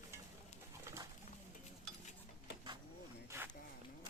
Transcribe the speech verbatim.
โอ้แม่กล้าเนาะ